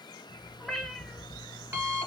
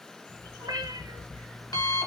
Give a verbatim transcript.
(no speech)